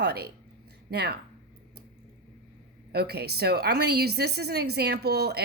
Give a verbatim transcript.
holiday. Now, okay, so I'm going to use this as an example,